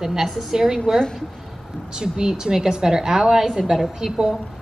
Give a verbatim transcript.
the necessary work to be to make us better allies and better people.